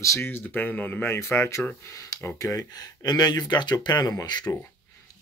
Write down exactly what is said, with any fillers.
overseas, depending on the manufacturer. Okay. And then you've got your Panama straw.